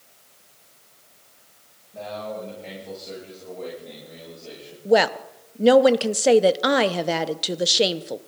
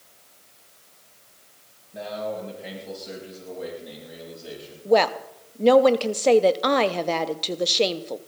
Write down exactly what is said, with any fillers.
Now, in the painful surges of awakening realization. Well, no one can say that I have added to the shameful